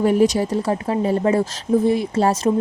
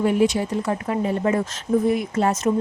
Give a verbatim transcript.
వెళ్ళి చేతులు కట్టుకొని నిలబడు. నువ్వు క్లాస్ రూమ్